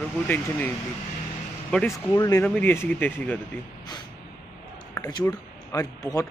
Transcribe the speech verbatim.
कोई टेंशन नहीं थी, बट इस कोल्ड ने ना मेरी ऐसी की तैसी कर दी। टचवुड आज बहुत